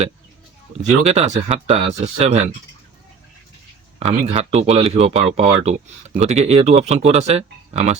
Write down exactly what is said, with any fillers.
zero কেইটা আছে সাতটা আছে ছেভেন আমি ঘাতটো ওপৰলৈ লিখিব পাৰোঁ পাৱাৰটো গতিকে এইটো অপশ্যন ক'ত আছে আমাৰ